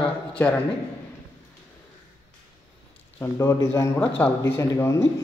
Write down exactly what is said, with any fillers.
ఇచ్చారండి. Door design కూడా చాలా డీసెంట్గా ఉంది.